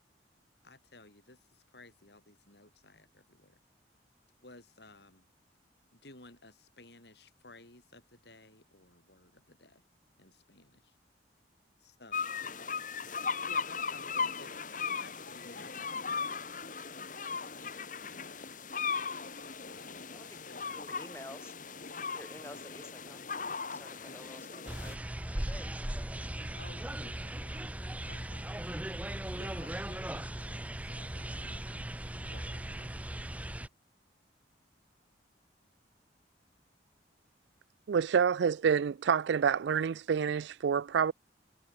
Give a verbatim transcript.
I tell you, this is crazy, all these notes I have everywhere. Was um, doing a Spanish phrase of the day or a word of the day in Spanish. So, emails, your emails that you sent out. I don't know if it's laying over there on the ground or not. Michelle has been talking about learning Spanish for probably